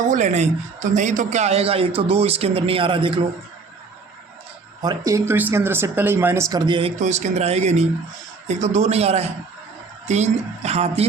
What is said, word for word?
वो लेना ही, तो नहीं तो क्या आएगा, एक तो दो इसके अंदर नहीं आ रहा देख लो, और एक तो इसके अंदर से पहले ही माइनस कर दिया, एक तो इसके अंदर आएगा नहीं, एक तो दो नहीं आ रहा है, तीन हाँ तीन